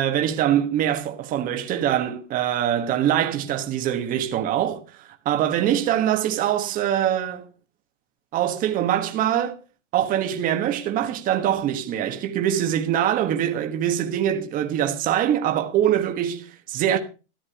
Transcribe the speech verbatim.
Äh, wenn ich dann mehr von möchte, dann, äh, dann leite ich das in diese Richtung auch. Aber wenn nicht, dann lasse ich es aus, äh, ausklingen. Und manchmal, auch wenn ich mehr möchte, mache ich dann doch nicht mehr. Ich gebe gewisse Signale und gew gewisse Dinge, die, die das zeigen, aber ohne wirklich sehr